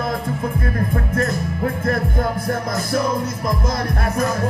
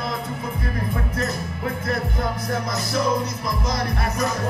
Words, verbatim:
To forgive me for death, when death comes and my soul is my body. As I